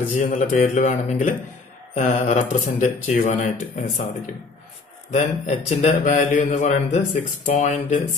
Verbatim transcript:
Energy എന്നുള്ള പേരിൽ വേണമെങ്കിൽ റെപ്രസെന്റ് ചെയ്യുവാനായിട്ട് സാധിക്കും. ദെൻ എച്ചിന്റെ വാല്യൂ എന്ന് പറയുന്നത് സിക്സ് പോയിന്റ്